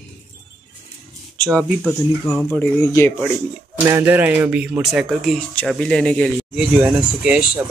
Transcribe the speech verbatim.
चाबी पता नहीं कहाँ पड़ी हुई, ये पड़ी हुई है। मैं अंदर आया हूँ अभी मोटरसाइकिल की चाबी लेने के लिए। ये जो है ना सुकेश